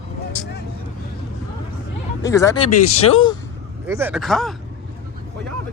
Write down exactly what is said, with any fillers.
Niggas out there be shooting? Is that the car?